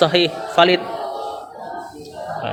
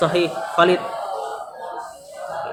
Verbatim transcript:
sahih valid.